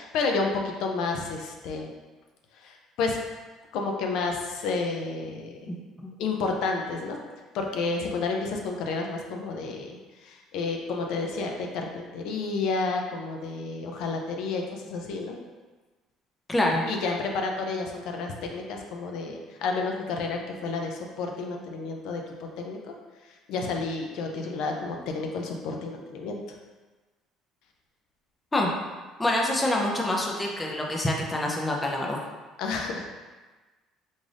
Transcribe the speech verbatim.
pero ya un poquito más, este, pues, como que más eh, importantes, ¿no? Porque en secundaria empiezas con carreras más como de, eh, como te decía, de carpintería, como de hojalatería y cosas así, ¿no? Claro. Y ya en preparatoria ya son carreras técnicas como de, al menos mi carrera que fue la de soporte y mantenimiento de equipo técnico, ya salí yo titulada como técnico en soporte y mantenimiento. Hmm. Bueno, eso suena mucho más útil que lo que sea que están haciendo acá, la verdad.